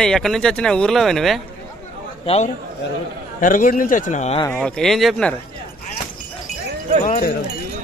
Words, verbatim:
ఎక్కడి నుంచి వచ్చినా ఊర్లో నువ్వే ఎవరు ఎర్రగూడి నుంచి వచ్చినావా? ఓకే, ఏం చెప్పినారు?